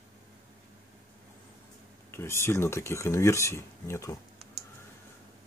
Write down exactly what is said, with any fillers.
То есть сильно таких инверсий нету